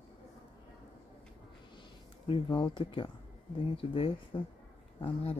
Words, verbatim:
E volta aqui, ó, dentro dessa amarela.